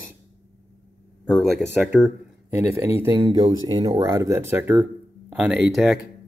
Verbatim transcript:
or like a sector, and if anything goes in or out of that sector on A TAC,